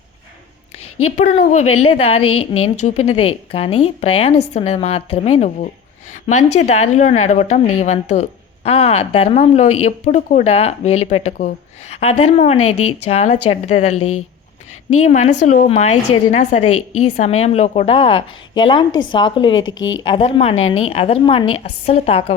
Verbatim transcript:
ఇప్పుడు నువ్వు వెళ్ళే దారి నేను చూపినదే, కానీ ప్రయాణిస్తున్నది మాత్రమే నువ్వు. మంచి దారిలో నడవటం నీ వంతు. ఆ ధర్మంలో ఎప్పుడు కూడా వేలు పెట్టకు. అధర్మం అనేది చాలా చెడ్డదే తల్లి. నీ మనసులో మాయ చేరినా సరే ఈ సమయంలో కూడా ఎలాంటి సాకులు వెతికి అధర్మాన్ని అధర్మాన్ని అస్సలు తాక